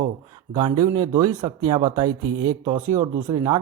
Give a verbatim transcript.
गांडीव ने दो ही शक्तियाँ बताई थी, एक तौसी और दूसरी नाग